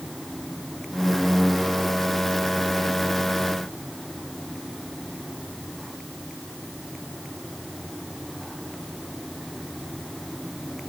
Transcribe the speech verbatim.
(no speech)